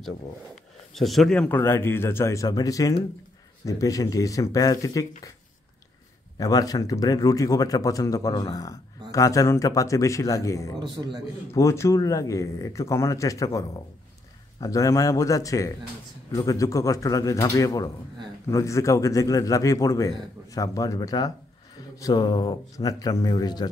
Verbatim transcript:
So sodium chloride is the choice of medicine. The patient is sympathetic. Aversion to bread. Ruti ko bata pasand karo na. Kacha nunta pate beshi lage. Prochur lage. Ekটু কমানোর চেষ্টা করো। আর দয়া মায়া বোঝাচ্ছে লোকের দুঃখ কষ্ট লাগলে ঝাঁপিয়ে পড়ো। নদীতে কাউকে দেখলে লাফিয়ে পড়বে। সাবধান বেটা। So not term is the